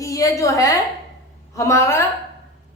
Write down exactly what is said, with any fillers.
ये जो है हमारा